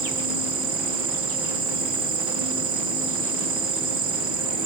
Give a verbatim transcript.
(no speech)